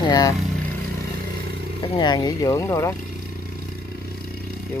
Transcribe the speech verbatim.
nhà các nhà nghỉ dưỡng rồi đó, chiều